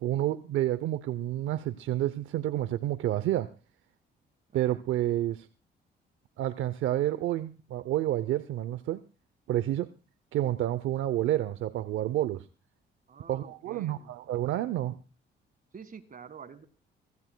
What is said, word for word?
uno veía como que una sección del centro comercial como que vacía, pero pues alcancé a ver hoy, a- hoy o ayer, si mal no estoy, preciso, que montaron fue una bolera, o sea, para jugar bolos. ¿Para Ah, jugar ok. bolos? No, ¿alguna vez no? Sí, sí, claro, varios.